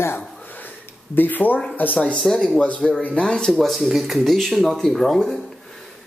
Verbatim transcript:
Now, before, as I said, it was very nice, it was in good condition, nothing wrong with it.